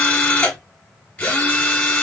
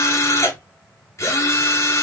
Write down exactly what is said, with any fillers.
(no speech)